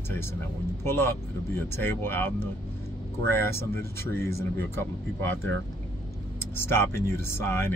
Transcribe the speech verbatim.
So now when you pull up, it'll be a table out in the grass under the trees, and there'll be a couple of people out there stopping you to sign